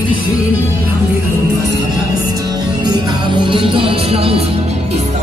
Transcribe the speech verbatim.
Geschehen, haben wir irgendwas verpasst? Die Armut in Deutschland ist